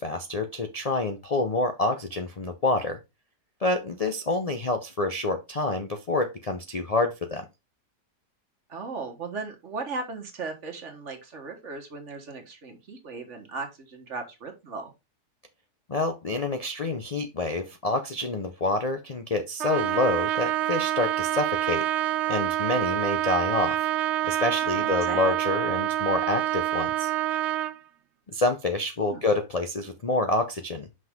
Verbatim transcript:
faster to try and pull more oxygen from the water, but this only helps for a short time before it becomes too hard for them. Oh, well, then what happens to fish in lakes or rivers when there's an extreme heat wave and oxygen drops really low? Well, in an extreme heat wave, oxygen in the water can get so low that fish start to suffocate, and many may die off, especially Oh, the sad. larger and more active ones. Some fish will Hmm. go to places with more oxygen.